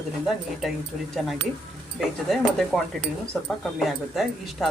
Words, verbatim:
ಅದರಿಂದ ನೀಟಾಗಿ ಚುರಿ ಚೆನ್ನಾಗಿ ಬೇಯ್ತದೆ ಮತ್ತು ಕ್ವಾಂಟಿಟಿನೂ ಸ್ವಲ್ಪ ಕಮ್ಮಿ ಆಗುತ್ತೆ. ಇಷ್ಟ